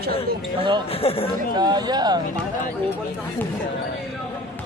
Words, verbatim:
Ano? Sayang.